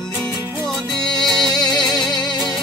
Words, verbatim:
(no speech)